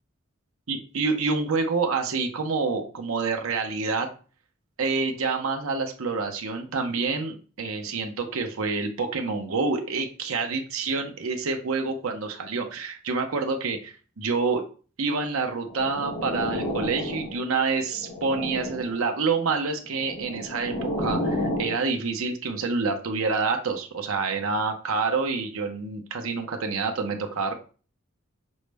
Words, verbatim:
Y, y, y un juego así como, como de realidad, eh, ya más a la exploración también, eh, siento que fue el Pokémon Go. Eh, qué adicción ese juego cuando salió. Yo me acuerdo que yo iba en la ruta para el colegio y de una vez ponía ese celular. Lo malo es que en esa época era difícil que un celular tuviera datos, o sea, era caro y yo n- casi nunca tenía datos, me tocaba